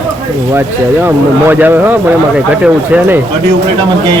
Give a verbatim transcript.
વાત છે. મોજ આવે હો, પણ એમાં કઈ ઘટે એવું છે નહીં.